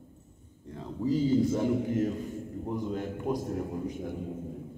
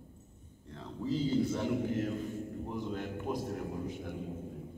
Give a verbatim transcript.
Yeah, we in ZANU P F, because we are a post-revolutionary movement,